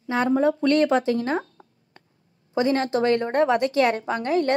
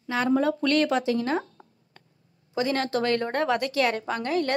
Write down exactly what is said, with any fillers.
நார்மலாக புளியை பார்த்தீங்கன்னா புதினா துவையலோட வதக்கி அரைப்பாங்க, இல்லை